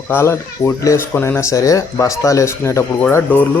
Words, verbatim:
ఒకవేళ వడ్లు వేసుకొనైనా సరే బస్తాలు వేసుకునేటప్పుడు కూడా డోర్లు